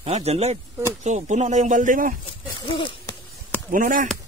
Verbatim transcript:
Ha, dyan light. So, puno na yung balde mo. Puno na.